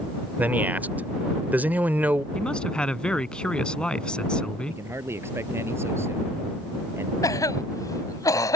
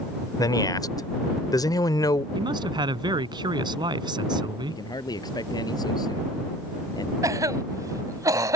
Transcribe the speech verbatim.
Then he asked, "Does anyone know—" "He must have had a very curious life," said Sylvie. "You can hardly expect any so soon. And